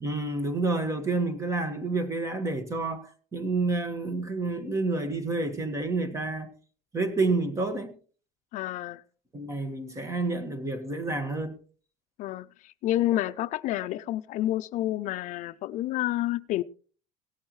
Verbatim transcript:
Ừm, đúng rồi. Đầu tiên mình cứ làm những cái việc ấy đã để cho những, ơ, khách những người đi thuê ở trên đấy người ta rating mình tốt ấy. À. Sau này mình sẽ nhận được việc dễ dàng hơn. Ờ, nhưng mà có cách nào để không phải mua xu mà vẫn, ơ, tìm